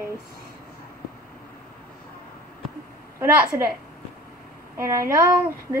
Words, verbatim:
But not today. And I know this